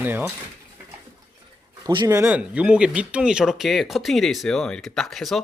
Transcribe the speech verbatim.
네요. 보시면은 유목의 밑둥이 저렇게 커팅이 돼 있어요. 이렇게 딱 해서